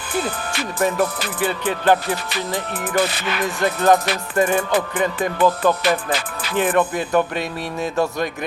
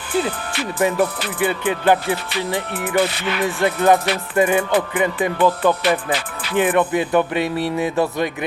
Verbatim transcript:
Ciny, ciny będą w chuj wielkie dla dziewczyny i rodziny. Żeglarzem, sterem, okrętem, bo to pewne. Nie robię dobrej miny do złej gry.